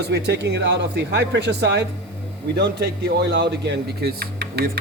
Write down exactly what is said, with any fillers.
We're taking it out of the high pressure side. We don't take the oil out again because we've